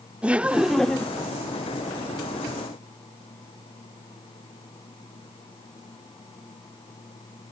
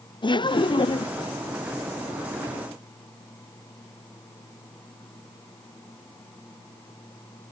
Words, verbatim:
(no speech)